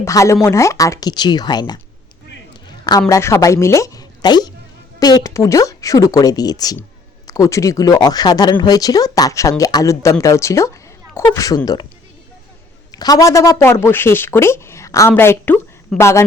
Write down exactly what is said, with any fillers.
ভালো মনে হয় আর কিছুই হয় না। আমরা সবাই মিলে তাই পেট পুজো শুরু করে দিয়েছি। কচুরিগুলো অসাধারণ হয়েছিল, তার সঙ্গে আলুর দমটাও ছিল খুব সুন্দর। খাওয়া দাওয়া পর্ব শেষ করে আমরা একটু বাগান